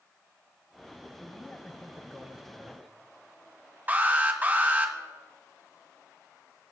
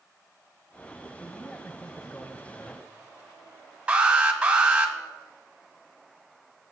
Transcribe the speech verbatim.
For me, I think the goal is to